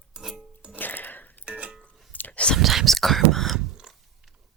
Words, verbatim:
Sometimes karma